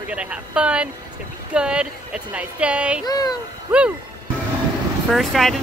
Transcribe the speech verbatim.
We're gonna have fun, it's gonna be good, it's a nice day. Woo! Woo! First ride of